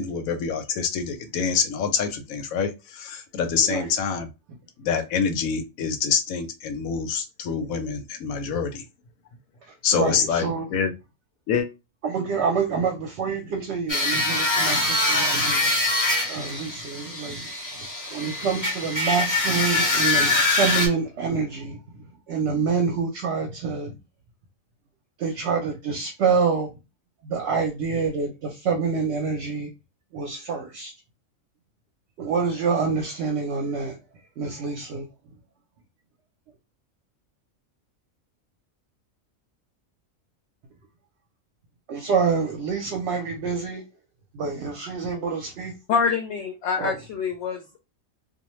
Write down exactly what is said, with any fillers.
People are very artistic. They could dance and all types of things, right? But at the same right. time, that energy is distinct and moves through women in majority. So right. it's like, so, it, it, I'm gonna get, I'm gonna, I'm gonna, before you continue, let me give it to my sister right here, uh, Lisa. Like, when it comes to the masculine and the feminine energy, and the men who try to, they try to dispel the idea that the feminine energy was first. What is your understanding on that, Miss Lisa? I'm sorry, Lisa might be busy, but if she's able to speak. Pardon me, I actually was